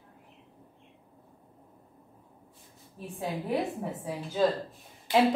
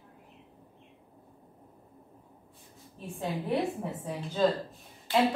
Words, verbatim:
He sent his messenger.